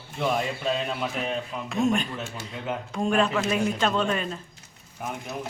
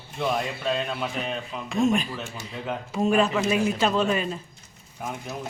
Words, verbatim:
જો આ એપડા એના માટે પણ ભૂંગળા પણ ભેગા ભૂંગળા પણ લઈ લીધા બોલો એને કારણ કે હું